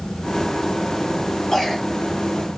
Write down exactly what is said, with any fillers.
(no speech)